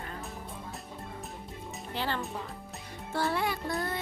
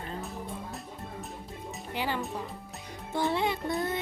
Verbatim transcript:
แนะนำก่อนตัวแรกเลย